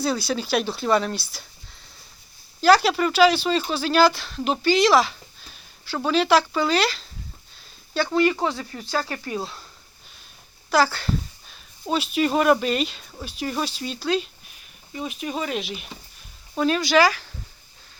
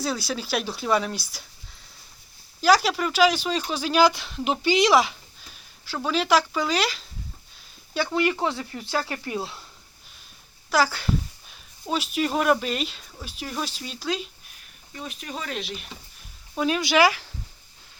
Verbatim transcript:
Не хочуть до хліва на місце. Як я привчаю своїх козенят до піла, щоб вони так пили, як мої кози п'ють, всяке піло. Так, ось цю його рабий, ось цю його світлий і ось цю його рижий. Вони вже